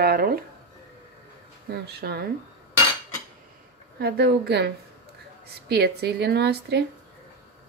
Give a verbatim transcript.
Arul. Așa. Adăugăm speciile noastre.